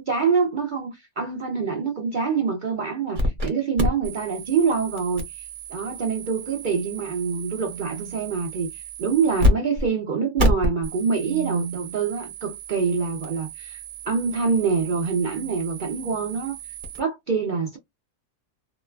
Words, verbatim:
chán lắm, nó không âm thanh, hình ảnh nó cũng chán, nhưng mà cơ bản là những cái phim đó người ta đã chiếu lâu rồi. Đó, cho nên tôi cứ tìm trên mạng tôi lục lại tôi xem mà, thì đúng là mấy cái phim của nước ngoài mà của Mỹ đầu đầu tư á, cực kỳ là gọi là âm thanh nè, rồi hình ảnh nè, rồi cảnh quan nó rất chi là